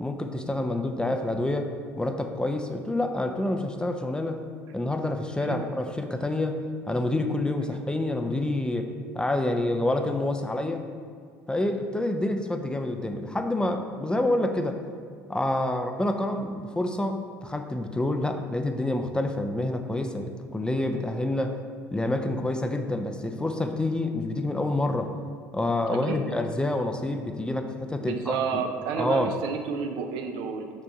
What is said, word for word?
ممكن تشتغل مندوب دعايه في الادويه مرتب كويس. قلت له لا، قلت له انا مش هشتغل شغلانه النهارده انا في الشارع بكره في شركه تانيه، انا مديري كل يوم يصحيني، انا مديري قاعد يعني ولا كانه واصي عليا. فايه ابتدت الدنيا تسود جامد قدامي لحد ما زي ما بقول لك كده آه ربنا كرم بفرصه دخلت البترول. لا لقيت الدنيا مختلفه، المهنه كويسه، الكليه بتاهلنا لاماكن كويسه جدا، بس الفرصه بتيجي مش بتيجي من اول مره. آه وارد اكيد. ارزاق ونصيب بتيجي لك في حته ال- بالظبط، انا بقى اه مستنيك تقول البقين دول.